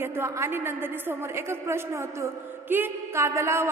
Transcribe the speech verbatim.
घेतो आणि नंदिनी समोर एकच प्रश्न होतो की काव्याला